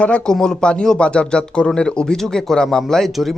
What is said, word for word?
ছাড়া কোমল পানীয় বাজারজাতকরণের অভিযোগে করা মামলায় জরিমানা